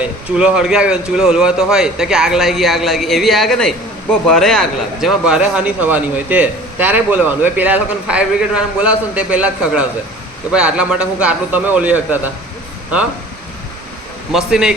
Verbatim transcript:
ચૂલો હળગાવ્યો ચૂલો ઓલવાતો હોય તો કે આગ લાગી આગ લાગી એવી આગ નહીં, બહુ ભારે આગ લાગે જેમાં ભારે હાનિ થવાની હોય તે ત્યારે બોલવાનું. એ પેલા લોકોને ફાયર બ્રિગેડ વાળાને બોલાવશો ને તે પહેલાં જ ખગડાવશે કે ભાઈ આટલા માટે હું કે આટલું તમે ઓલી શકતા હતા. હા, મસ્તી નહીં.